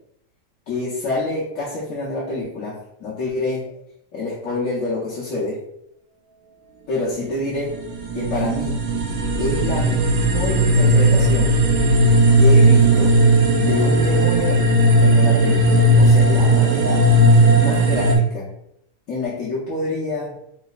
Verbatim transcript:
que sale casi al final de la película. No te diré el spoiler de lo que sucede, pero sí te diré que para mí es la mejor interpretación que he visto de un demonio en una película. O sea, la manera más gráfica en la que yo podría